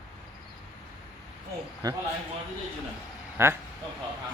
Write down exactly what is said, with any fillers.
ฮะฮะ